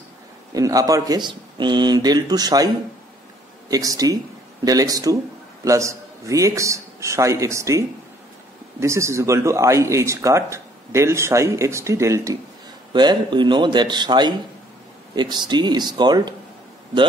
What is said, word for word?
in upper case um, del two psi xt del x two plus vx psi xt, this is equal to I h cut del psi xt del t, where we know that psi xt is called the